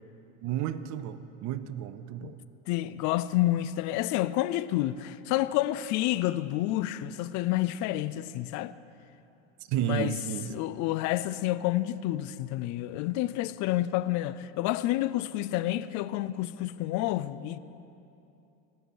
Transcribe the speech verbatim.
Muito bom, muito bom, muito bom. Sim, gosto muito também. Assim, eu como de tudo. Só não como fígado, bucho, essas coisas mais diferentes, assim, sabe? Sim, Mas sim. o, o resto, assim, eu como de tudo, assim, também. Eu, eu não tenho frescura muito pra comer, não. Eu gosto muito do cuscuz também, porque eu como cuscuz com ovo e